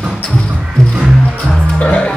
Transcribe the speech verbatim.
All right.